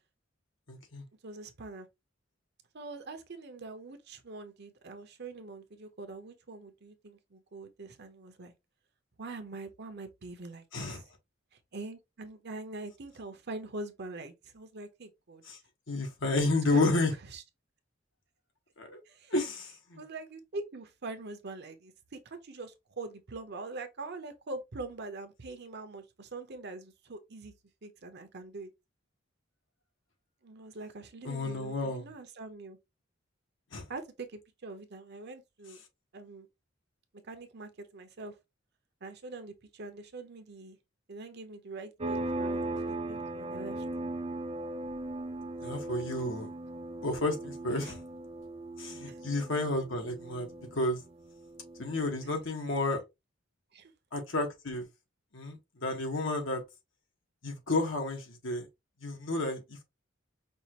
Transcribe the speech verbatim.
Okay. It was a spanner. So I was asking him that which one did I was showing him on video call that which one would do you think will go with this, and he was like, why am I why am I behaving like this? Eh? And, and I think I'll find husband like this. I was like, hey God, You fine, don't what worry. question? I was like, you think you find husband like this? Say, can't you just call the plumber? I was like, I want to call plumber and pay him how much for something that is so easy to fix and I can do it. And I was like, I should leave Oh him no, alone. He did wow. not answer me. Oh. I had to take a picture of it and I went to um mechanic market myself and I showed them the picture and they showed me the they then gave me the right pin for everything to the pin on the left. Not for you. But first things first, you will find husband like mad because to me, oh, there's nothing more attractive mm, than a woman that you've got her when she's there. You know that if